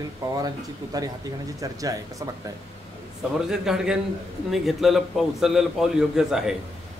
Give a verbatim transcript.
पवारांची तुतारी हाती घेण्याची चर्चा आहे, कसं बघताय? समरजित घाटगेंनी घेतलेलं उचललेलं पाऊल योग्यच आहे.